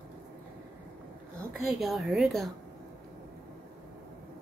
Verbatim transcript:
Okay, y'all, here we go.